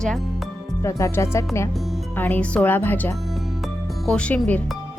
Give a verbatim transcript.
प्रकारच्या चटण्या आणि सोळा भाज्या, कोशिंबीर